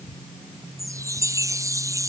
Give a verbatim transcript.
(no speech)